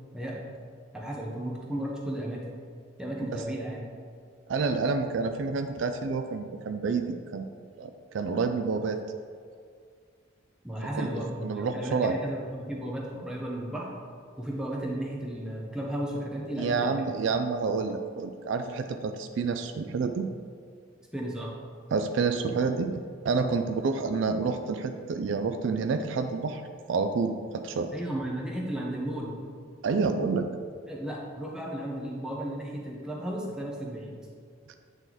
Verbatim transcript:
هي على حسب، انت ممكن تكون ما رحتش كل الاماكن، في اماكن بتبقى بس بعيده عادي. انا انا انا في مكان كنت قاعد فيه اللي هو كان كان بعيد، كان كان قريب من البوابات. ما هو على حسب البحر، كنا يعني بنروح في اماكن بسرعه. كذا في بوابات قريبه من البحر، وفي بوابات اللي ناحيه الكلاب هاوس والحاجات دي لا يا بتبقى عم بعيده. يا عم هقول لك هقول لك عارف الحته بتاعت سبينس والحتت دي؟ سبينس اه. عارف سبينس والحتت دي؟ انا كنت بروح انا رحت الحته يعني رحت من هناك لحد البحر على طول، ما خدتش وقت. ايوه، ما ما دي الحته اللي عند المول. ايوه بقول لك. لا روح بقى من عند البوابه اللي ناحيه الكلاب هاوس هتلاقي نفسك بعيد.